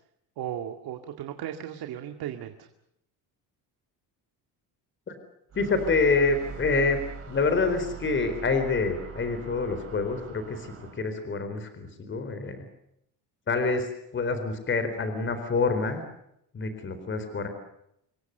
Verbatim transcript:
¿O, o, o tú no crees que eso sería un impedimento? Fíjate, eh, la verdad es que hay de, hay de todos los juegos. Creo que si tú quieres jugar un exclusivo, eh, tal vez puedas buscar alguna forma de que lo puedas jugar